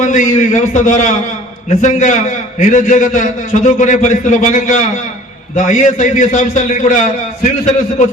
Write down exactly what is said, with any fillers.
మంది ఈ వ్యవస్థ ద్వారా నిజంగా నిరుద్యోగత చదువుకునే పరిస్థితుల్లో భాగంగా ఐఏఎస్ ఐపీఎస్ ఆఫీసర్లను కూడా సివిల్ సర్వీస్